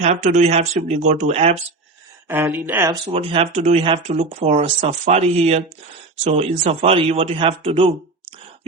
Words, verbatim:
have to do, you have to simply go to apps. And in apps, what you have to do, you have to look for Safari here. So in Safari, what you have to do,